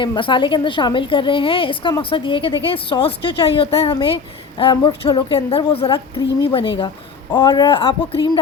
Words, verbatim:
मसाले के अंदर शामिल कर रहे हैं। इसका मकसद ये है कि देखें सॉस जो चाहिए होता है हमें मुर्ग छोलों के अंदर वो ज़रा क्रीमी बनेगा और आपको क्रीम